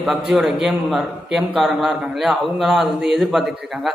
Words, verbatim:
பப்ஜியோட game கேம்காரங்களா இருக்காங்க இல்லையா, அவங்களாம் அது வந்து எதிர்பார்த்துட்டு இருக்காங்க.